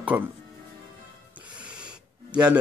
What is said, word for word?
com. Yani